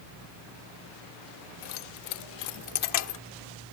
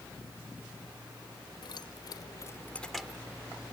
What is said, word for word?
(no speech)